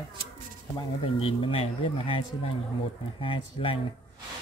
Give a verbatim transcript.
Các bạn có thể nhìn bên này viết là hai xi lanh, một hai xi lanh này.